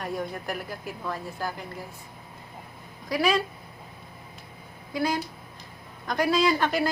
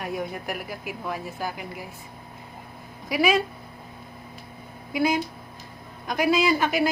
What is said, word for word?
Ayaw siya talaga. Kinuha niya sa akin, guys. Akin na yan. Akin na yan. Akin na yan. Akin na yan.